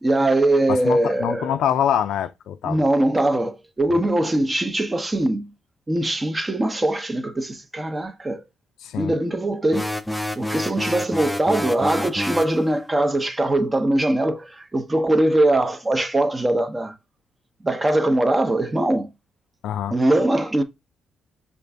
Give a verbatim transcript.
E Mas tu não, tá- aí, não, tu não tava lá na época, eu tava. não, não tava. Eu, eu, eu senti, tipo assim, um susto e uma sorte, né? Que eu pensei assim, caraca, ainda Sim. bem que eu voltei. Porque se eu não tivesse voltado, a água tinha invadido a minha casa, os carros entraram na minha janela. Eu procurei ver a- as fotos da, da, da, da casa que eu morava, irmão, Aham. lama,